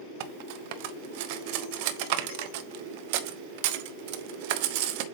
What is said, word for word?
(no speech)